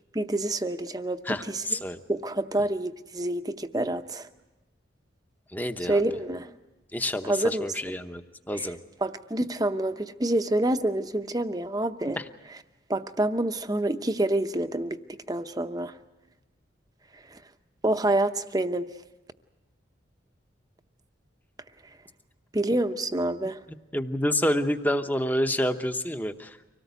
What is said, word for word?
Bir dizi söyleyeceğim ve bu Heh, dizi söyle. o kadar iyi bir diziydi ki Berat. Neydi abi? Söyleyeyim mi? İnşallah Hazır saçma bir şey mısın? gelmedi. Hazırım. Bak lütfen buna kötü bir şey söylersen üzüleceğim ya abi. Bak ben bunu sonra iki kere izledim bittikten sonra. O hayat benim. Biliyor musun abi? Ya bir de söyledikten sonra böyle şey yapıyorsun ya böyle.